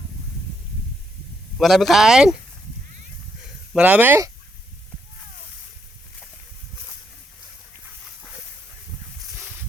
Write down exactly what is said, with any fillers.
Marami kain? Marami?